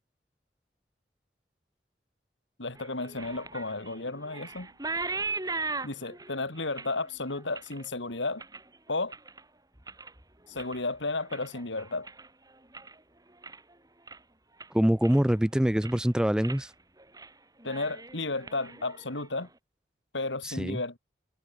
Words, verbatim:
La esta que mencioné, lo- como del gobierno y eso. Marina. Dice, tener libertad absoluta sin seguridad o seguridad plena pero sin libertad. ¿Cómo, cómo? Repíteme que eso parece un trabalenguas. Tener libertad absoluta pero sin Sí. libertad.